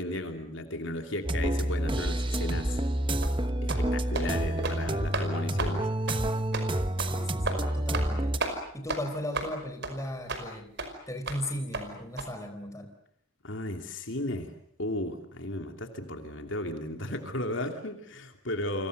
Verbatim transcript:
Hoy en día con la tecnología que hay se pueden hacer unas escenas espectaculares para las premoniciones. Sí, sí, totalmente. ¿Y tú cuál fue la última película que te viste en cine, en una sala como tal? Ah, en cine. Uh, ahí me mataste porque me tengo que intentar acordar. Pero